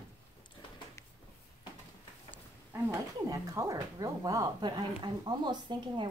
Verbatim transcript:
I'm liking that color real well, but I'm, I'm almost thinking I